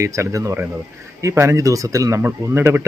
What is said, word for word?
ഈ ചലഞ്ച് എന്ന് പറയുന്നത്. ഈ പതിനഞ്ച് ദിവസത്തിൽ നമ്മൾ ഒന്നിടവിട്ട്